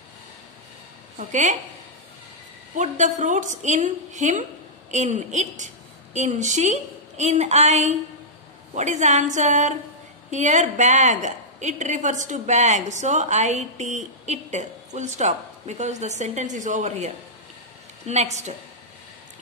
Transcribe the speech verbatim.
Okay. Put the fruits in him, in it, in she, in I. What is the answer? Here bag. It refers to bag. So I T it. Full stop. Because the sentence is over here. Next.